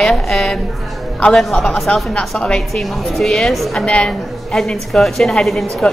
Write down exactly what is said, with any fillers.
Um, I learned a lot about myself in that sort of eighteen months, two years, and then heading into coaching, I headed into coaching